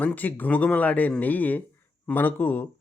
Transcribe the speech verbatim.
మంచి ఘుమఘుమలాడే నెయ్యి మనకు